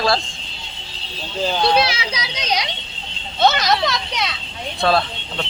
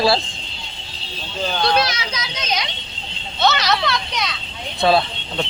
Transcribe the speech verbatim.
class तुम्ही अर्धा अर्धा घे ओ हा फक्त चला आता